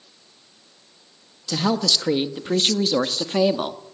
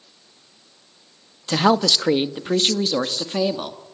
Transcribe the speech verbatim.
To help his creed, the preacher resorts to fable.